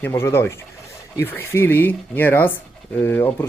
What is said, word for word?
nie może dojść. I w chwili nieraz, yy, oprócz